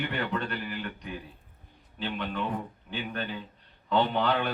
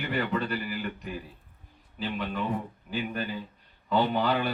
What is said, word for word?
ಬುಡದಲ್ಲಿ ನಿಲ್ಲುತ್ತೀರಿ. ನಿಮ್ಮ ನೋವು, ನಿಂದನೆ, ಅವಮಾನಗಳನ್ನು